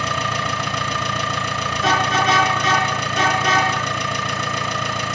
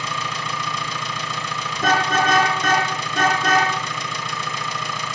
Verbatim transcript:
(no speech)